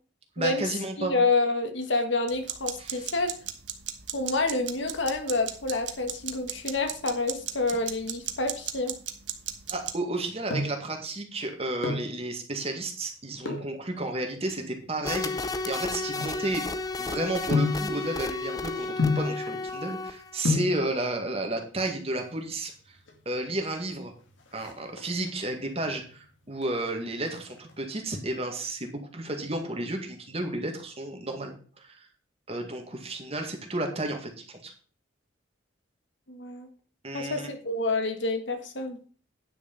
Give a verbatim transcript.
Bah, Même quasiment si pas. euh, ils avaient un écran spécial, pour moi, le mieux quand même euh, pour la fatigue oculaire, ça reste euh, les livres papier. Ah, au, au final, avec la pratique, euh, les, les spécialistes, ils ont conclu qu'en réalité, c'était pareil. Et en fait, ce qui comptait vraiment pour le coup, au-delà de la lumière bleue qu'on ne retrouve pas donc sur les Kindle, c'est euh, la, la- la taille de la police. Euh, lire un livre un- un physique avec des pages où euh, les lettres sont toutes petites, et ben c'est beaucoup plus fatigant pour les yeux qu'une Kindle où les lettres sont normales. Euh, donc au final, c'est plutôt la taille en fait qui compte. Ouais. Ah, ça, Hum, c'est pour euh, les vieilles personnes.